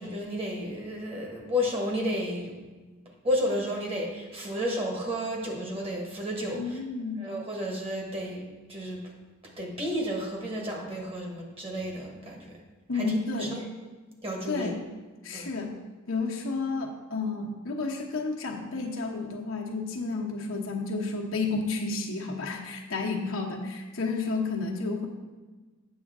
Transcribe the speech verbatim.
就是你得握手，你得握手的时候你得扶着手，喝酒的时候得扶着酒，呃或者是得就是得避着喝，避着长辈喝什么之类的感觉，还挺伤，要注意。对，是，比如说，嗯，如果是跟长辈交流的话，就尽量不说，咱们就说卑躬屈膝，好吧，打引号的，就是说可能就会。